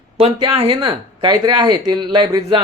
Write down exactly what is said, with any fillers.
पण ते आहे ना, काहीतरी आहे ते लायब्ररीत जा